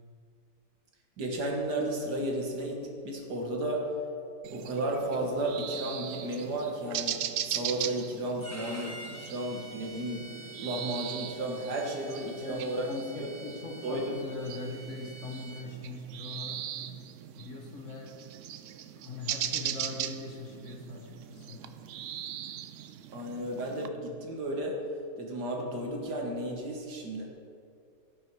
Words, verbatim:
Geçen günlerde sıra gecesine gittik biz. Orada da o kadar fazla ikram menü var ki yani salata ikram, muhammед ikram, ne bileyim, lahmacun ikram, her şey böyle ikram olarak gidiyor. Çok doydum. Özellikle İstanbul'da yaşamış bir olarak gidiyorsun ve hani her şeyde daha gelince şaşırıyorsun açıkçası. Aynen öyle. Ben de gittim böyle dedim abi doyduk yani ne yiyeceğiz ki şimdi?